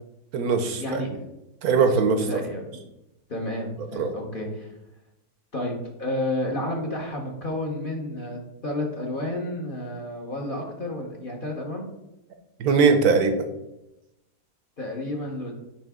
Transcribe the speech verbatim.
في النص تقريبا. يعني تقريبا في النص ده. لا. تمام. الأطراف. اوكي. طيب، آه العلم بتاعها متكون من آه ثلاث ألوان آه ولا أكتر، ولا يعني ثلاث ألوان؟ لونين تقريبا. تقريبا لون.